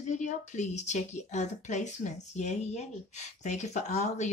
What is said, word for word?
video, please check your other placements. Yay, yay. Thank you for all the